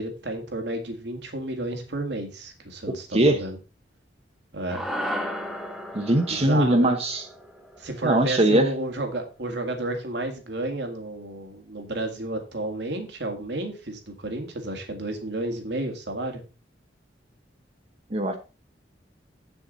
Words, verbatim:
tá em torno aí de vinte e um milhões por mês que o Santos tá pagando. É. vinte e um milhões, mas... Se for não, ver assim, é... o, joga... o jogador que mais ganha no, no Brasil atualmente é o Memphis do Corinthians, acho que é dois milhões e meio o salário. Eu acho.